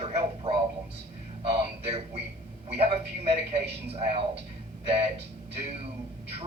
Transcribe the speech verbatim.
health problems. Um, there we we have a few medications out that do